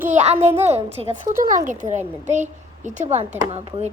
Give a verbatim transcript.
이 안에는 제가 소중한 게 들어있는데 유튜버한테만 보여